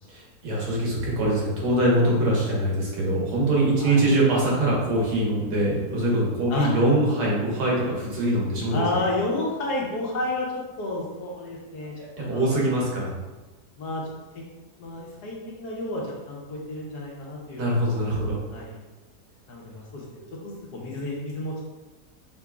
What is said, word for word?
いや、正直す結構あれですね、灯台下暮らしじゃないですけど、ほんとに一日中朝からコーヒー飲んで、それこそコーヒーよんはい、ごはいとか普通に飲んでしまうんですよ。ああ、よんはい、ごはいはちょっとそうですね、ちょっとやっぱ多すぎますか？まあ、ちょっと、てまあ、最適な量は若干超えてるんじゃないかなというなるほどなるほど。はい。なので、ま、そうですね、ちょっとずつこう水で水もちょ